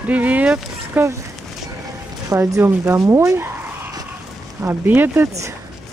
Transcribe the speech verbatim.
Привет, скажи. Пойдем домой обедать.